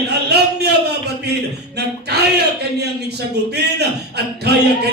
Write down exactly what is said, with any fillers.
Alam niya, mga kapatid, na kaya kanyang isagutin at kaya kanyang